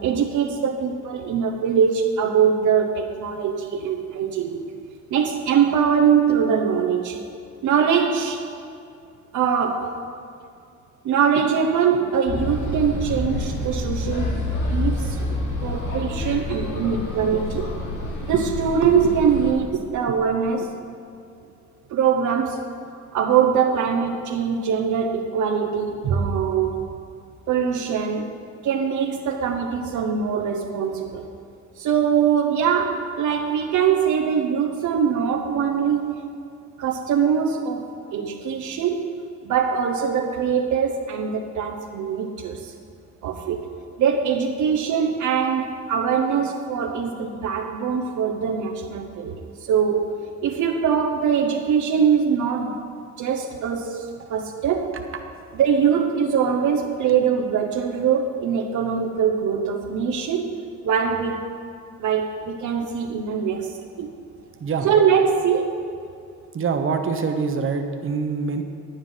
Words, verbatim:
educates the people in a village about the technology and hygiene. Next, empowering through the knowledge. Knowledge, uh, knowledgeable a youth can change the social beliefs, cooperation, and inequality. The students can lead the awareness programs about the climate change, gender equality, uh, pollution, can makes the communities are more responsible. So yeah, like we can say the youths are not only customers of education but also the creators and the transformators of it. Their education and awareness for is the backbone for the national building. So if you talk, the education is not just a s- first step. The youth is always played a vital role in economical growth of nation, while we, while we can see in the next thing. Yeah, So let's see. yeah, what you said is right in many,